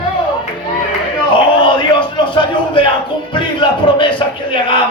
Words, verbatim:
Oh, Dios nos ayude a cumplir las promesas que le hagamos.